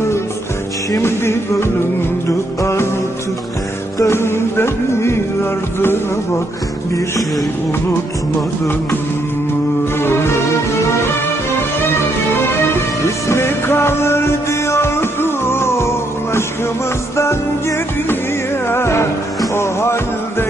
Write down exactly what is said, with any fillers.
Şimdi bölündük artık, dönde bir ardına bak, bir şey unutmadın mı? İsmi kalır diyordun aşkımızdan geriye, o halde